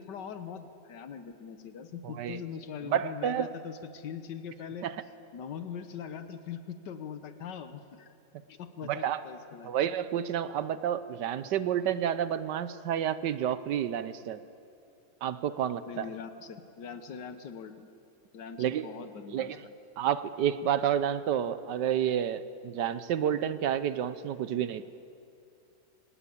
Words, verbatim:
थोड़ा और बहुत भयानक दिखना चाहिए था सिर्फ कुत्तों से पूछवा के बट करता तो उसको छील छील के पहले नमक मिर्च लगा तो फिर कुत्तों को बोलता खाओ। बट अब वही मैं पूछ रहा हूँ, अब बताओ रैमसे बोल्टन ज्यादा बदमाश था या फिर जॉफरी लैनिस्टर, आपको कौन लगता है? रैमसे रैमसे रैमसे बोल्टन लेकिन बहुत बदमाश लेकिन आप एक बात और जानते हो, अगर ये रैमसे बोल्टन के आगे जॉन स्नो कुछ भी नहीं था।